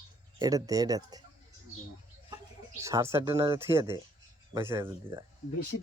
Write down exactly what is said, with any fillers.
এটা দে এটা সার সারটা না থিয়ে দে পয়সা দিদা বেশি